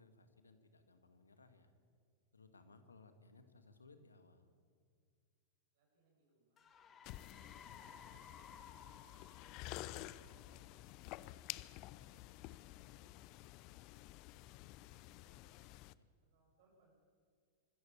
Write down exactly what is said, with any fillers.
Motivasi dan tidak gampang menyerah ya, terutama kalau latihannya terasa sulit di awal. Latihan di rumah.